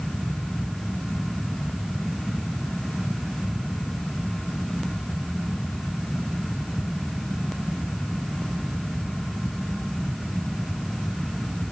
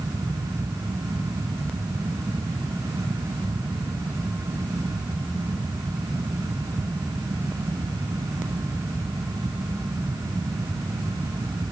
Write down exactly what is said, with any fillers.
(no speech)